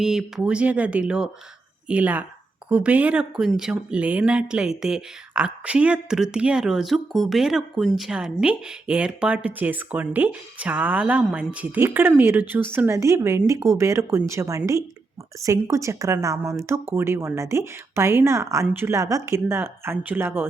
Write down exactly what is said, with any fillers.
మీ పూజ గదిలో ఇలా కుబేర కుంచం లేనట్లయితే అక్షయ తృతీయ రోజు కుబేర కుంచాన్ని ఏర్పాటు చేసుకోండి, చాలా మంచిది. ఇక్కడ మీరు చూస్తున్నది వెండి కుబేర కుంచం అండి, శంకు చక్రనామంతో కూడి ఉన్నది. పైన అంచులాగా కింద అంచులాగా